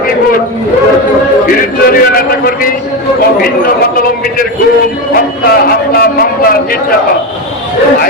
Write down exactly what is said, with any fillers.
বিরোধী নেতাকর্মী ও ভিন্ন মতাবলম্বীদের গুম, হত্যা, হামলা, মামলা, নির্যাতন